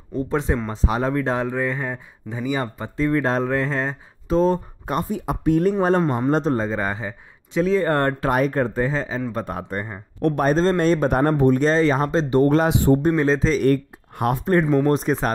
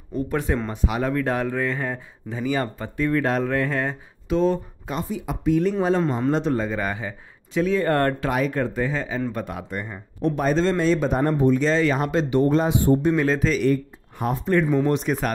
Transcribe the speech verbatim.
ऊपर से मसाला भी डाल रहे हैं, धनिया पत्ती भी डाल रहे हैं, तो काफ़ी अपीलिंग वाला मामला तो लग रहा है। चलिए ट्राई करते हैं एंड बताते हैं। ओ बाय द वे मैं ये बताना भूल गया है, यहाँ पे दो ग्लास सूप भी मिले थे एक हाफ प्लेट मोमोज के साथ।